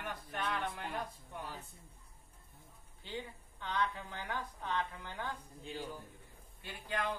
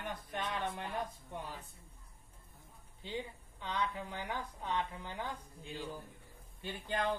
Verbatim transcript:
Minus चार minus पाँच, फिर आठ माइनस आठ माइनस जीरो, फिर क्या होगा?